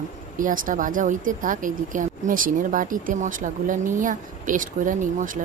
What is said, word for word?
পেঁয়াজটা ভাজা হইতে থাক, এইদিকে মেশিনের বাটিতে মশলাগুলো নিয়ে পেস্ট করে নিই। মশলা